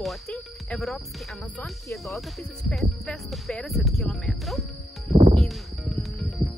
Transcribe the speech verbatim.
poti evropski Amazon, ki je dolga tisoč dvesto petdeset kilometrov in